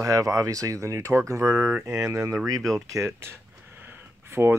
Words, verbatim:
I have obviously the new torque converter and then the rebuild kit for